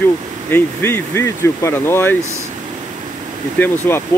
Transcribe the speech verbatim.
Envie vídeo para nós e temos o apoio